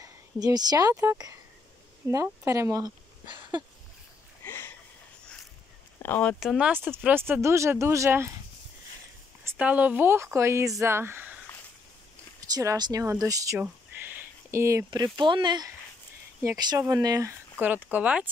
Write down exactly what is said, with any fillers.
дівчаток, да, перемога. От, у нас тут просто дуже-дуже стало вогко із-за вчорашнього дощу. І припони, якщо вони коротковаті,